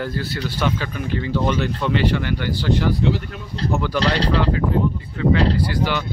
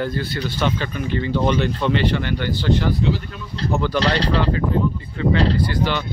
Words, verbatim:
As you see, the staff captain giving the, all the information and the instructions about the life raft equipment. This is the